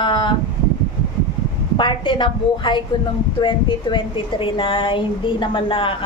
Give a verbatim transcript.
Uh, parte ng buhay ko noong twenty twenty-three na hindi naman na